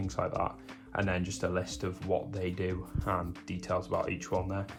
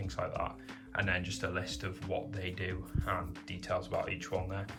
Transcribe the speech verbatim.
things like that, and then just a list of what they do and details about each one there.